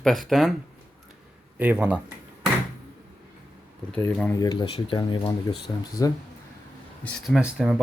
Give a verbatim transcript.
Mətbəxdən eyvana. Burada eyvanı yerləşir. Gəlin eyvanı da göstərim sizə. İsitmə sistemi